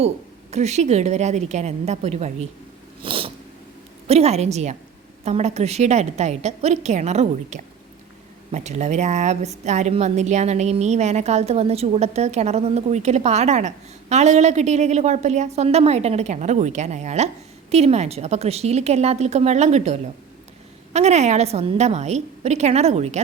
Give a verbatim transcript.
കൃഷി കേടുവരാതിരിക്കാൻ എന്താ ഇപ്പോൾ ഒരു വഴി? ഒരു കാര്യം ചെയ്യാം, നമ്മുടെ കൃഷിയുടെ അടുത്തായിട്ട് ഒരു കിണർ കുഴിക്കാം. മറ്റുള്ളവർ ആരും വന്നില്ല എന്നുണ്ടെങ്കിൽ ഈ വേനൽക്കാലത്ത് വന്ന് ചൂടത്ത് കിണർ നിന്ന് കുഴിക്കൽ പാടാണ്. ആളുകളെ കിട്ടിയില്ലെങ്കിൽ കുഴപ്പമില്ല, സ്വന്തമായിട്ട് അങ്ങോട്ട് കിണർ കുഴിക്കാൻ അയാൾ തീരുമാനിച്ചു. അപ്പോൾ കൃഷിയിലേക്ക് എല്ലാത്തിലും വെള്ളം കിട്ടുമല്ലോ. അങ്ങനെ അയാൾ സ്വന്തമായി ഒരു കിണർ കുഴിക്കാൻ